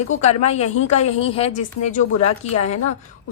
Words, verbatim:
देखो कर्मा यहीं का यहीं है, जिसने जो बुरा किया है ना